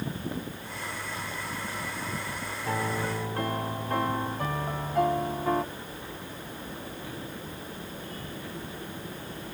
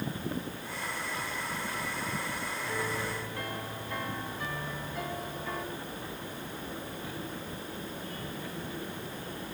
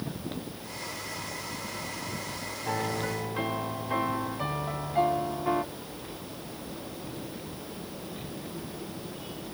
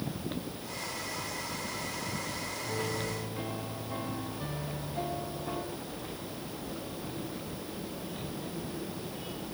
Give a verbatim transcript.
(no speech)